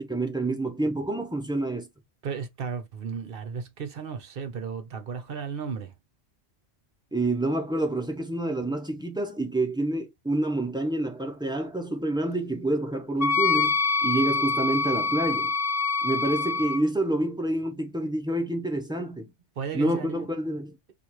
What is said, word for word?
prácticamente al mismo tiempo. ¿Cómo funciona esto? Pero esta, la verdad es que esa no sé, pero ¿te acuerdas cuál era el nombre? Y no me acuerdo, pero sé que es una de las más chiquitas y que tiene una montaña en la parte alta, súper grande, y que puedes bajar por un túnel y llegas justamente a la playa. Me parece que y esto lo vi por ahí en un TikTok y dije, oye, qué interesante. Puede que No me sea, acuerdo cuál de...